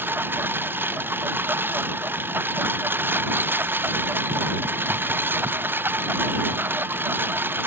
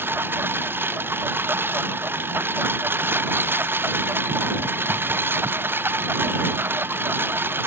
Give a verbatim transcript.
(no speech)